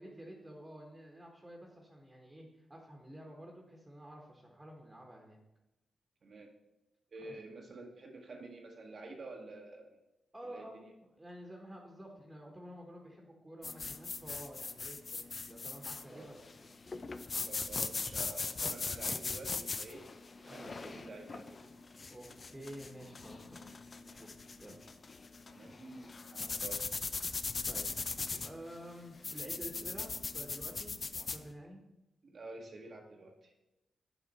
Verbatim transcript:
ريت يا ريت لو اه ن- نلعب شويه بس عشان يعني ايه افهم اللعبه برضو، بحيث ان انا اعرف اشرحها لهم ونلعبها هناك. تمام. خلاص. إيه مثلا تحب نخمن ايه، مثلا لعيبه ولا ولا ايه اه اه الدنيا؟ يعني زي ما احنا بالظبط، احنا يعتبر هما كلهم بيحبوا الكوره وانا كمان، فاه يعني يا ريت يعني لو تمام معاك لعيبه يبقى تمام. طب خلاص، مش هختار انا لعيب دلوقتي ولا ايه؟ هنجيب لعيب حلو. اوكي ماشي خلاص تمام. شوف يلا. ماشي، انا اخترت. طيب. أم... اللعيب ده لسه بيلعب دلوقتي، معتزل يعني؟ لا، لسه بيلعب دلوقتي.